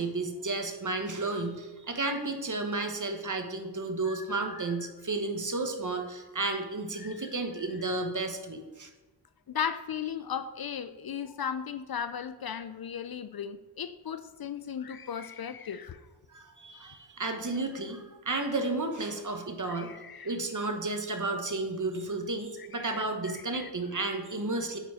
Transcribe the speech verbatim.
is just mind blowing. I can picture myself hiking through those mountains, feeling so small and insignificant in the best way. That feeling of awe is something travel can really bring. It puts things into perspective. Absolutely, and the remoteness of it all. It's not just about seeing beautiful things, but about disconnecting and immersing.